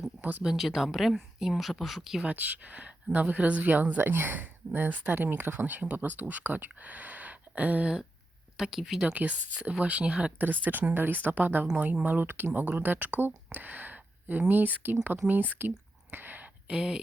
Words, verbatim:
boss będzie dobry i muszę poszukiwać nowych rozwiązań. Stary mikrofon się po prostu uszkodził. Taki widok jest właśnie charakterystyczny dla listopada w moim malutkim ogródeczku miejskim, podmiejskim.